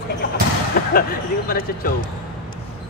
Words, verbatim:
Hindi ko pa na-choke.